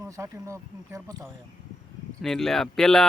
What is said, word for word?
સાટીનો ફેર બતાવે એમ એટલે પેલા